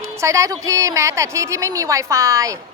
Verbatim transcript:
ใช้ได้ทุกที่แม้แต่ที่ที่ไม่มี Wi-Fi